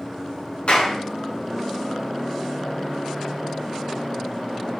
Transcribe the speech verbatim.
(no speech)